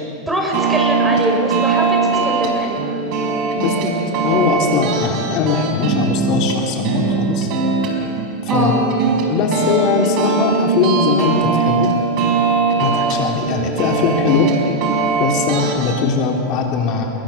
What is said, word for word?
تروح تتكلم عليه والصحافة تتكلم عليه. بس هو أصلاً أنا مش على المستوى الشخصي عموماً خالص. آه. بس هو الصراحة أفلام زمان كانت حلوة. ما كانش يعني في أفلام حلوة بس أنا ما حبيتوش بعد ما